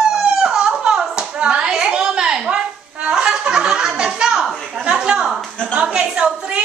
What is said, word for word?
Almost. Nice woman. Tatlo. Tatlo. Okay, so three.